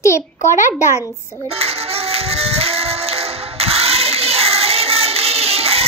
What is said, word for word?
Step করা dancer.